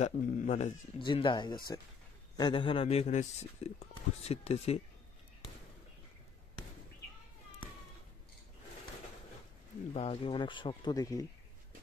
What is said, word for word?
মানে জিন্দা হয়ে গেছে। এই দেখেন আমি এখানে ছিটতেছি, বাঘে অনেক শক্ত দেখি।